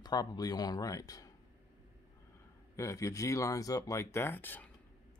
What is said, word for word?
probably on right. Yeah, if your G lines up like that,